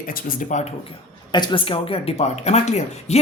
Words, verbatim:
H plus depart हो गया, H plus क्या हो गया, डिपार्ट। M I clear? ये